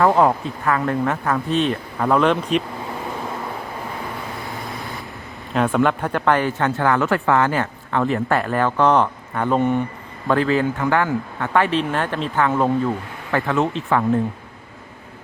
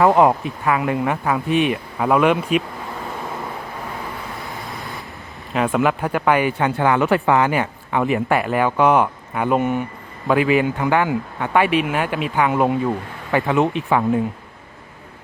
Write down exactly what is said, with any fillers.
เข้าออกอีกทางหนึ่งนะทางที่เราเริ่มคลิปสำหรับถ้าจะไปชานชาลารถไฟฟ้าเนี่ยเอาเหรียญแตะแล้วก็ลงบริเวณทางด้านใต้ดินนะจะมีทางลงอยู่ไปทะลุอีกฝั่งหนึ่ง